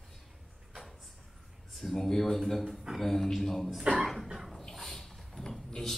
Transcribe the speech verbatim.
Vocês vão ver eu ainda ganhando de novo assim.